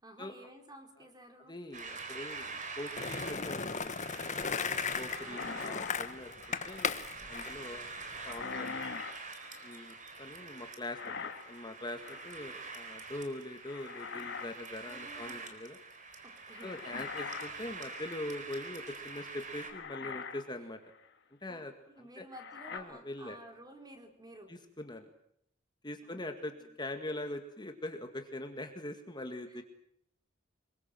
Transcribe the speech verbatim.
ఆహా! సో, ఏమేం సాంగ్స్‌కేశారు? అది అప్పుడు 'పోకిరి' పెట్టాను. 'పోకిరి' మా ఫ్రెండ్ నడుపుతుంటే అందులో సాంగ్ హ్మ్. తను మా క్లాస్‌మేట్. మా క్లాస్‌మేట్ ఆహ్, 'డోలే డోలే దిల్ జరా జరా' అనే సాంగ్ ఉంటది గదా! ఓకే. సో, డాన్స్ చేస్తుంటే మధ్యలో పోయి ఒక చిన్న స్టెప్పేసి మళ్ళీ నేను వచ్చేసా అనమాట. అంటే ఓకే. అంటే మీరు మధ్యలో ఆ! ఆ వెళ్ళా. రోల్ మీరు మీరు. తీసుకున్నాను. తీసుకొని అట్లొచ్చి ఓకే. క్యామియో లాగొచ్చి ఒక ఒక క్షణం డాన్స్ ఏసి మళ్ళీ దిగ్